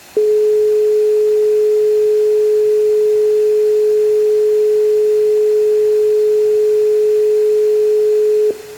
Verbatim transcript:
(no speech)